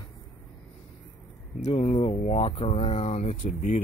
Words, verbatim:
Doing a little walk around. It's a beauty.